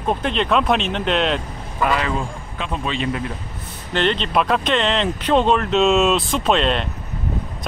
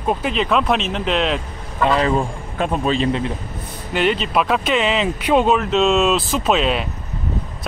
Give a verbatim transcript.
꼭대기에 간판이 있는데 아이고 간판 보이기 힘듭니다. 네, 여기 박학행 퓨어골드 슈퍼에